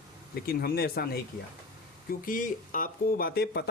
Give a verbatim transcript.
लेकिन हमने ऐसा नहीं किया, क्योंकि आपको बातें पता